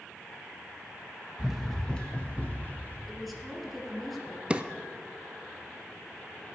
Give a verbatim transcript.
It was hard to get the newspaper.